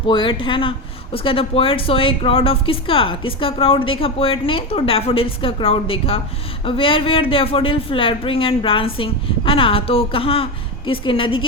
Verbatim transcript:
Poet है ना, उसका the poet so a crowd of, किसका किसका क्राउड देखा पोएट ने, तो डैफोडिल्स का क्राउड देखा। Where where daffodil flattering and dancing, है ना, तो कहाँ, किसके, नदी के